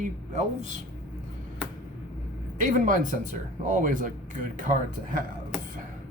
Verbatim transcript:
elves. Aven Mind Sensor, always a good card to have.